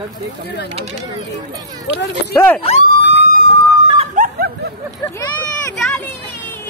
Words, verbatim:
ஒரு